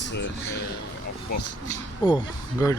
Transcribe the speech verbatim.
О, good.